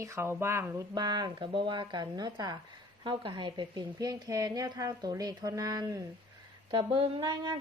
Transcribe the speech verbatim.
เขาบ้างรุดบ้างก็บ่ว่ากันเนาะจ้ะเฮาก็ให้ไปเป็นเพียงแค่แนวทางตัวเลขเท่านั้นก็เบิ่งรายงาน